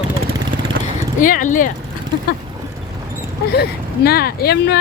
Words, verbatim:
એટલે ના એમનો